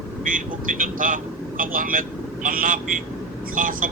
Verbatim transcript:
বীর মুক্তিযোদ্ধা আবু আহমেদ মান্না আপ্পি সহ